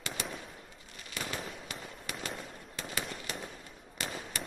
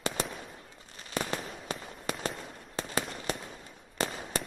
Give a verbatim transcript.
(no speech)